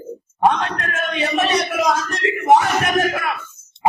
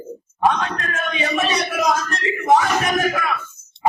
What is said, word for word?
அமைச்சர்கள் எம்எல்ஏக்களும் அந்த வீட்டு வாசல் இருக்கணும்.